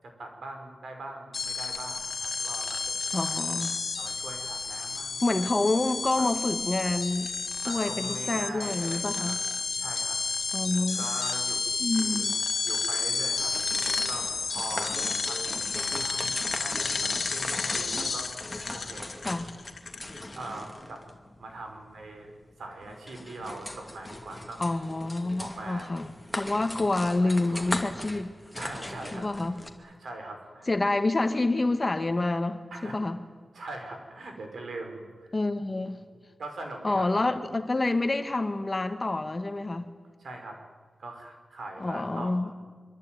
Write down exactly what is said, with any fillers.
จะตัดบ้างได้บ้างไม่ได้บ้างก็เอามาเป็นอ๋อเอามาช่วยอาบน้ำเหมือนเขาก็มาฝึกงานด้วยเป็นลูกจ้างด้วยอย่างนี้ป่ะคะใช่ครับก็อยู่อยู่ไปเรื่อยๆครับก็พอทำเด็กก็กลับมาทำในสายอาชีพที่เราตกแต่งดีกว่าอ๋อค่ะเพราะว่ากลัวลืมวิชาชีพใช่ป่ะคะใช่ครับเสียดายวิชาชีพที่อุตส่าห์เรียนมาเนาะใช่ป่ะคะใช่ครับเดี๋ยวจะลืมเออก็สนุกอ๋อแล้วก็เลยไม่ได้ทำร้านต่อแล้วใช่ไหมคะใช่ครับก็ขายร้านต่อ